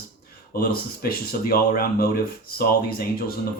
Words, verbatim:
a little suspicious of the all-around motive, saw these angels in the